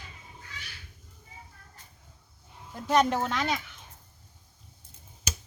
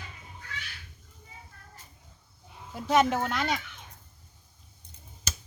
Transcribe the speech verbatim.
เพื่อนๆดูนะเนี่ย